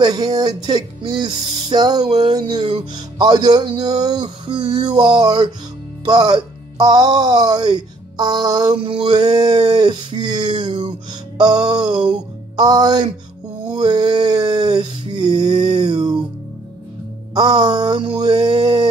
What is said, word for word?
hand, take me somewhere new. I don't know who you are, but I am with you. Oh, I'm with you. I'm with